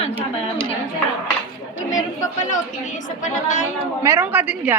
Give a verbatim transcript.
Meron pa pala, isa pala tayo. Meron ka din dyan.